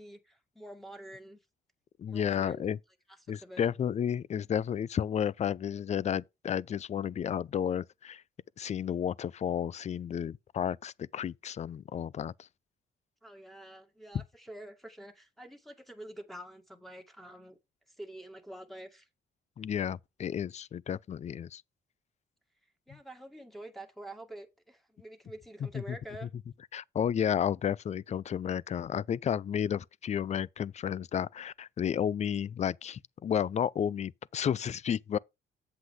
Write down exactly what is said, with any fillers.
more modern, more Yeah, modern it, like aspects it's of it. definitely it's definitely somewhere if I visited, I I just want to be outdoors, seeing the waterfalls, seeing the parks, the creeks, and all that. Oh yeah, yeah, for sure, for sure. I do feel like it's a really good balance of like um city and like wildlife. Yeah, it is. It definitely is. Yeah, but I hope you enjoyed that tour. I hope it maybe convinced you to come to America. Oh yeah, I'll definitely come to America. I think I've made a few American friends that they owe me like, well, not owe me so to speak, but